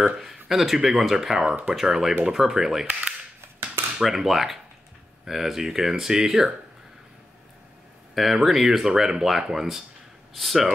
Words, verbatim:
and the two big ones are power, which are labeled appropriately, red and black, as you can see here. And we're going to use the red and black ones. So